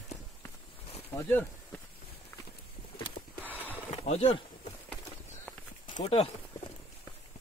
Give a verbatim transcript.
हजुर हजुर फोटो